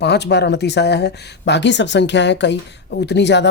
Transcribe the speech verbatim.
पाँच बार उनतीस आया है, बाकी सब संख्या है कई उतनी ज़्यादा